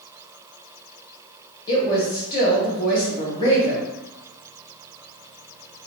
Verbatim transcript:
It was still the voice of a raven.